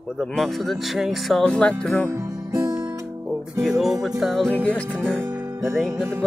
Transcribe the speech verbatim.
With the muscles and chainsaws like to run. Or we get over a thousand guests tonight. That ain't nothing but